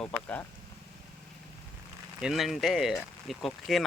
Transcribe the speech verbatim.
ఒక పక్క ఏంటంటే ఈ కుక్కకి